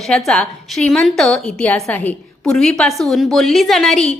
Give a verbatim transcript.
देशाचा श्रीमंत इतिहास आहे. पूर्वीपासून बोलली जाणारी